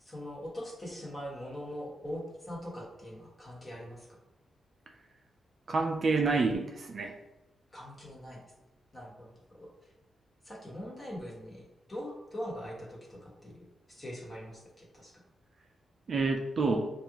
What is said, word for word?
その落としてしまうものの大きさとかっていうのは関係ありますか？関係ないですね。関係ないですね。なるほど、なるほど。さっき問題文にド、ドアが開いた時とかっていうシチュエーションがありましたっけ、確か。えーっと